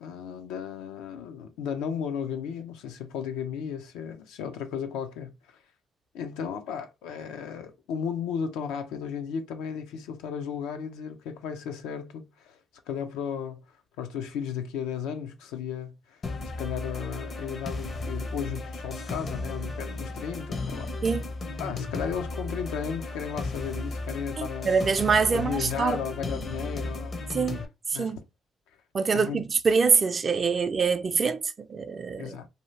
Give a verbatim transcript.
ah, da, da não monogamia, não sei se é poligamia, se é, se é outra coisa qualquer. Então, opá, eh, o mundo muda tão rápido hoje em dia que também é difícil estar a julgar e dizer o que é que vai ser certo, se calhar para, o- para os teus filhos daqui a dez anos, que seria se calhar a, a idade que hoje o pessoal se casa, né? Ali perto dos trinta, sei lá. Sim, Ah, se calhar eles com trinta anos querem lá saber disso, querem estar cada vez mais a, é a mais viajar tarde. ou a ganhar dinheiro, Sim, ou- né? sim. Vão tendo É outro tipo muito. de experiências, é, é- é diferente. Eh, Exato.